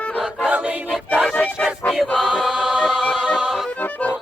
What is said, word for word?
На калині пташечка співа.